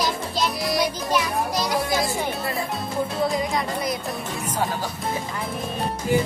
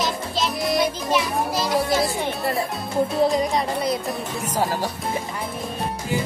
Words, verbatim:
photo वगैरे काढायला येतं आणि